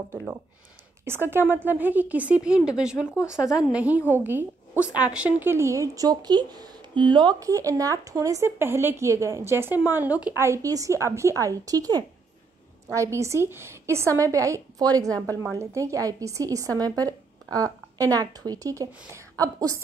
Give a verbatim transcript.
Of the law. इसका क्या मतलब है कि किसी भी इंडिविजुअल को सज़ा नहीं होगी उस एक्शन के लिए जो कि लॉ के इनैक्ट होने से पहले किए गए। जैसे मान लो कि आईपीसी अभी आई, ठीक है, आईपीसी इस समय पे आई, फॉर एग्जांपल मान लेते हैं कि आईपीसी इस समय पर इनैक्ट हुई, ठीक है। अब उससे